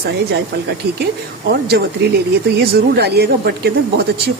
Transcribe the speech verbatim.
है जायफल का, ठीक है, और जवतरी ले लिए, तो ये जरूर डालिएगा बट के अंदर, बहुत अच्छी